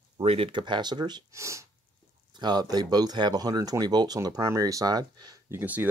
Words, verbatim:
rated capacitors. Uh, they both have one hundred twenty volts on the primary side. You can see that